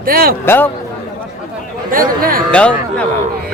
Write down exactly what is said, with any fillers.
দাও দাও দাও দাও